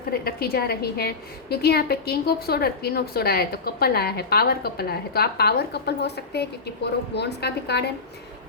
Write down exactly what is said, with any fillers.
रखी जा रही है, क्योंकि यहाँ पे किंग ऑफ सोर्ड और क्वीन ऑफ सोर्ड आया है तो कपल आया है, पावर कपल आया है। तो आप पावर कपल हो सकते हैं क्योंकि फोर ऑफ वॉन्ड्स का भी कार्ड है।